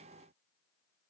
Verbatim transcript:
(no speech)